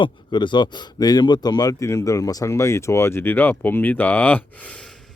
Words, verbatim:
그래서 내년부터 말띠님들 뭐 상당히 좋아지리라 봅니다.